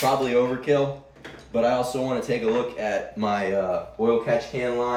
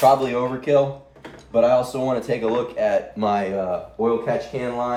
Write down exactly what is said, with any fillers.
probably overkill, but I also want to take a look at my uh, oil catch can line.